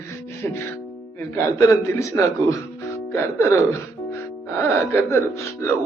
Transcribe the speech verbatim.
మీరు కడతారని తెలిసి నాకు కడతారు కడతారు